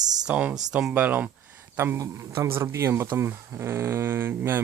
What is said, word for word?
z tą, z tą belą. Tam, tam zrobiłem, bo tam yy, miałem